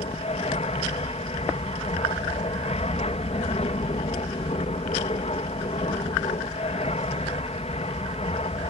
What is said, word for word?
(no speech)